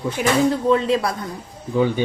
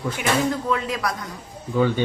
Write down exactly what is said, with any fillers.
এটা কিন্তু গোল্ড দিয়ে বাঁধানো, গোল্ড